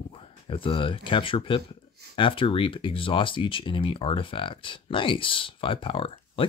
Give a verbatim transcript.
Have the capture pip. After reap, exhaust each enemy artifact. Nice. Five power.